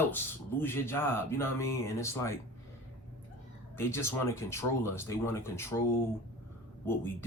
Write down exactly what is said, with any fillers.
else, lose your job, you know what I mean? And it's like, they just want to control us. They want to control what we do.